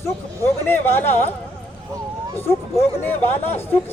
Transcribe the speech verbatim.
सुख भोगने वाला सुख भोगने वाला सुख